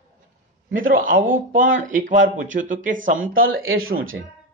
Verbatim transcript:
મિત્રો આવું પણ એકવાર પૂછ્યું હતું કે સમતલ એ શું છે?